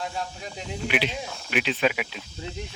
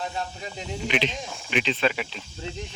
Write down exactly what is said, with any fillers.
British British వారు కట్టింది.